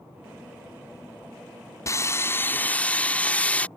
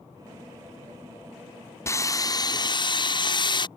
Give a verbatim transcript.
(no speech)